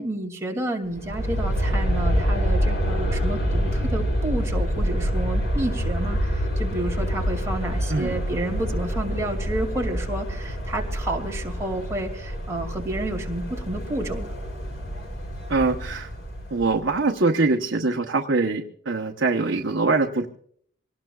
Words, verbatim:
你觉得你家这道菜呢，它的这个有什么独特的步骤或者说秘诀吗？就比如说它会放哪些嗯。别人不怎么放的料汁，或者说它炒的时候会，呃，和别人有什么不同的步骤呢？呃，我妈妈做这个茄子的时候，她会，呃，再有一个额外的步